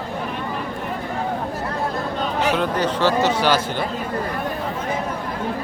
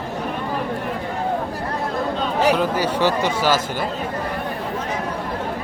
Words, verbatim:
ষোলো থেকে সত্তর চা ছিল।